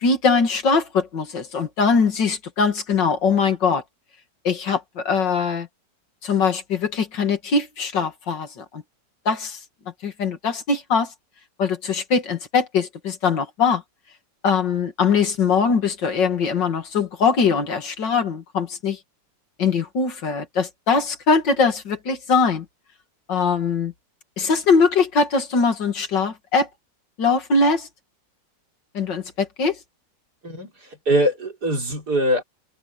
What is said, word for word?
wie dein Schlafrhythmus ist. Und dann siehst du ganz genau: „Oh mein Gott, ich habe, äh, zum Beispiel wirklich keine Tiefschlafphase.“ Und das natürlich, wenn du das nicht hast, weil du zu spät ins Bett gehst, du bist dann noch wach. Ähm, am nächsten Morgen bist du irgendwie immer noch so groggy und erschlagen, kommst nicht in die Hufe. Das das könnte das wirklich sein. Ähm, ist das 'ne Möglichkeit, dass du mal so 'n Schlaf-App laufen lässt, wenn du ins Bett gehst? Mhm. Äh, s äh